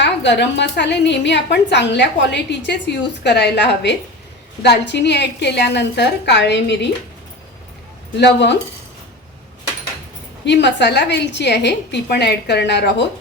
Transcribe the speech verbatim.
गरम मसाले नेहमी आपण चांगल्या क्वालिटीचेच यूज करायला हवेत। दालचिनी ॲड केल्यानंतर काळे मिरी, लवंग, ही मसाला वेलची आहे ती पण ॲड करणार आहोत।